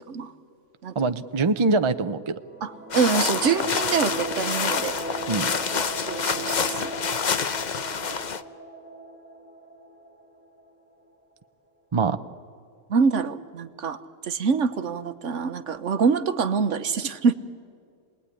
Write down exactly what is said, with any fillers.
か、まあ、なんあ、まあ、じゅ純金じゃないと思うけど。あ、うん、そう、純金では絶対に無理で。うん。まあ。なんだろう、なんか、私変な子供だったな。なんか輪ゴムとか飲んだりしてたね。